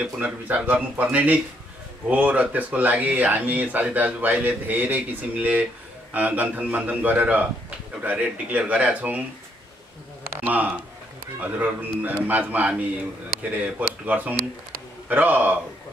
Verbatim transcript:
पुनर्विचार गर्नुपर्ने नै हो र त्यसको लागि हामी साथी दाजुभाइले धेरै किसिमले गन्थन मन्थन गरेर एउटा रेट डिक्लेयर गरेका छौँ। म हजुरहरु माझमा हामी के अरे पोस्ट गर्छौँ र